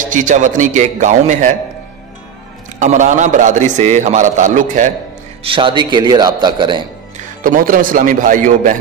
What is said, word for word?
चीचावतनी के एक गांव में है। अमराना बरादरी से हमारा ताल्लुक है। शादी के लिए राब्ता करें। तो मोहतरम इस्लामी भाइयों बहन